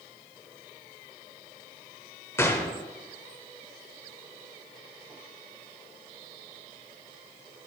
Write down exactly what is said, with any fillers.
(no speech)